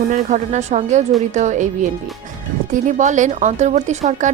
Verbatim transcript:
খুনের ঘটনার সঙ্গেও জড়িত এই বিএনপি। তিনি বলেন, অন্তর্বর্তী সরকার